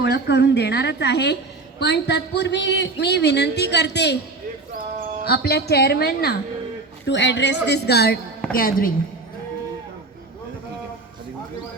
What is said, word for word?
ओळख करून देणारच आहे, पण तत्पूर्वी मी विनंती करते आपल्या चेअरमॅनना टू ॲड्रेस दिस गॅदरिंग.